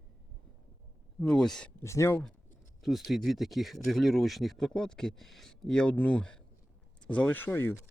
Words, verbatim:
Ну ось, зняв. Тут стоїть дві таких регулювачних прокладки. Я одну залишаю,